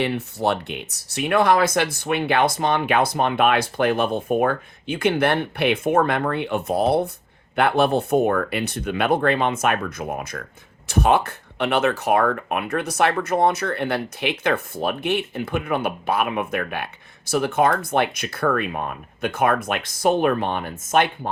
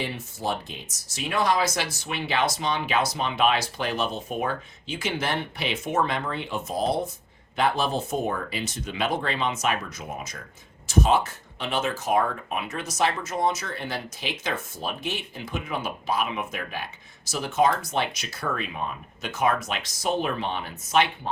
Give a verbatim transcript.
in Floodgates. So you know how I said swing Gaussmon, Gaussmon dies, play level four? You can then pay four memory, evolve that level four into the Metal Greymon Cyberger Launcher, tuck another card under the Cyberger Launcher, and then take their Floodgate and put it on the bottom of their deck. So the cards like Chikurimon, the cards like Solarmon and Psychmon,